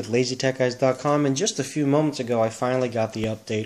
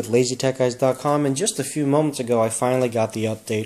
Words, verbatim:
with Lazy Tech Guys dot com, and just a few moments ago I finally got the update